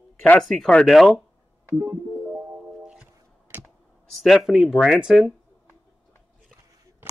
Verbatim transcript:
Cassie Cardell, Stephanie Branson,